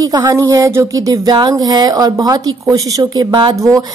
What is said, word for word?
की कहानी है जो कि दिव्यांग है और बहुत ही कोशिशों के बाद वो